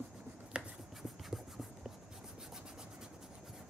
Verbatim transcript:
(no speech)